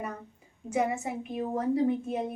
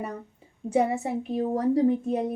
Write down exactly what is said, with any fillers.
ಜನಸಂಖ್ಯೆಯು ಒಂದು ಮಿತಿಯಲ್ಲಿ